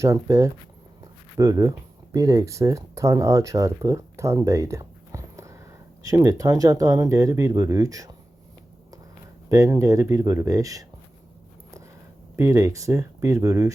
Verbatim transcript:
Tan P bölü bir eksi tan A çarpı tan B'ydi. Şimdi tanjant A'nın değeri bir bölü üç. B'nin değeri bir bölü beş. bir eksi bir bölü üç